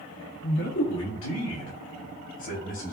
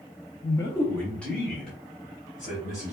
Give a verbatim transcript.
No, indeed, said Missus